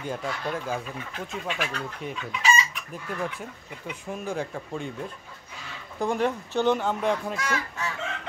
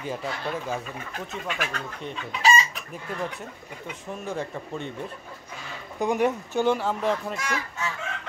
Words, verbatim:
Attack করে গাছের কচি পাতাগুলো খেয়ে ফেলে। দেখতে পাচ্ছেন কত সুন্দর একটা পরিবেশ। তো বন্ধুরা চলুন আমরা এখন একটু